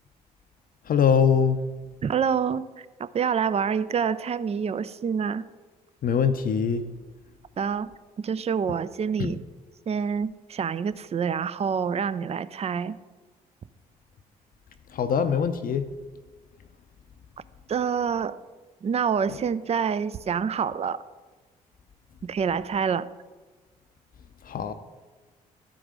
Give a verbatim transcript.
Hello，Hello，要不要来玩一个猜谜游戏呢？没问题。好的，就是我心里先想一个词，然后让你来猜。好的，没问题。的，那我现在想好了，你可以来猜了。好，